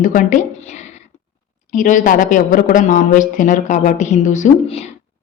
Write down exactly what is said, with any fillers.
ఎందుకంటే ఈరోజు దాదాపు ఎవ్వరు కూడా నాన్ వెజ్ తినరు కాబట్టి హిందూస్